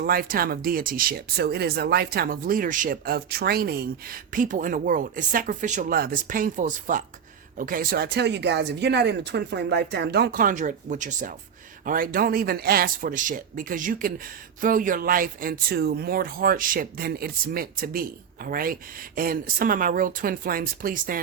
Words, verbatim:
lifetime of deityship. So it is a lifetime of leadership, of training people in the world. It's sacrificial love. It's painful as fuck. Okay, so I tell you guys, if you're not in the twin flame lifetime, don't conjure it with yourself. All right, don't even ask for the shit, because you can throw your life into more hardship than it's meant to be. All right, and some of my real twin flames, please stand.